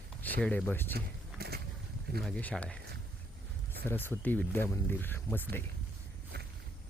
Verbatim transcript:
Shade आहे बसची, मागे शाळा आहे, सरस्वती विद्या मंदिर मसदे.